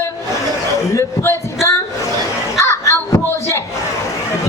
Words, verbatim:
Le président a un projet